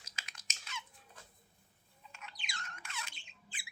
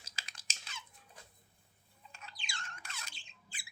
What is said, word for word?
(no speech)